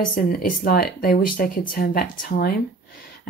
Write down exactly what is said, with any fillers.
And it's like they wish they could turn back time